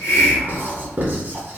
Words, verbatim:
(no speech)